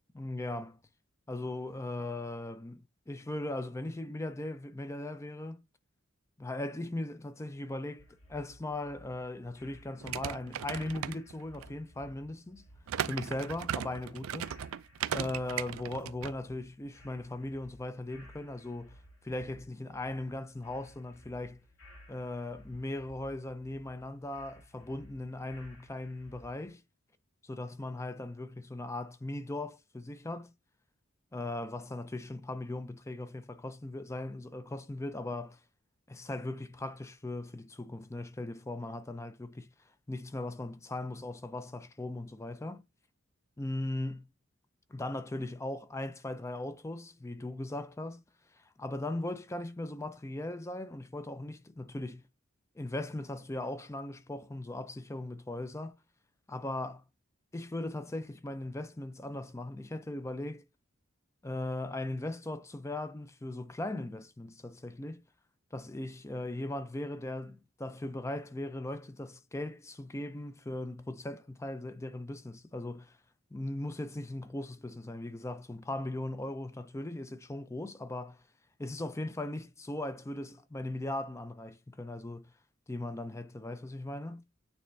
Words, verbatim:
Ja, also ähm, ich würde, also wenn ich Milliardär, Milliardär wäre, hätte ich mir tatsächlich überlegt, erstmal äh, natürlich ganz normal ein, eine Immobilie zu holen, auf jeden Fall mindestens. Für mich selber, aber eine gute. Äh, wor worin natürlich ich, meine Familie und so weiter leben können. Also vielleicht jetzt nicht in einem ganzen Haus, sondern vielleicht äh, mehrere Häuser nebeneinander verbunden in einem kleinen Bereich, sodass man halt dann wirklich so eine Art Minidorf für sich hat, äh, was dann natürlich schon ein paar Millionenbeträge auf jeden Fall kosten wird, sein, so, äh, kosten wird, aber es ist halt wirklich praktisch für, für die Zukunft, ne? Stell dir vor, man hat dann halt wirklich nichts mehr, was man bezahlen muss, außer Wasser, Strom und so weiter. Mm, Dann natürlich auch ein, zwei, drei Autos, wie du gesagt hast. Aber dann wollte ich gar nicht mehr so materiell sein und ich wollte auch nicht, natürlich, Investments hast du ja auch schon angesprochen, so Absicherung mit Häusern. Aber ich würde tatsächlich meine Investments anders machen. Ich hätte überlegt, äh, ein Investor zu werden für so kleine Investments tatsächlich, dass ich äh, jemand wäre, der dafür bereit wäre, Leute das Geld zu geben für einen Prozentanteil se- deren Business. Also muss jetzt nicht ein großes Business sein. Wie gesagt, so ein paar Millionen Euro natürlich ist jetzt schon groß, aber es ist auf jeden Fall nicht so, als würde es meine Milliarden anreichen können, also die man dann hätte. Weißt du, was ich meine?